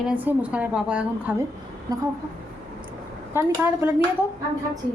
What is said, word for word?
এনেছে মুস্কানের বাবা এখন খাবে না, খাও খাও। কালনি খাওয়াতে প্লেট নিয়ে তো আমি খাচ্ছি।